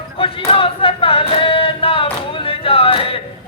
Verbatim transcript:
खुशियों से पहले ना भूल जाए।